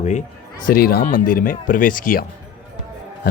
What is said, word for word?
हुए श्री राम मंदिर में प्रवेश किया।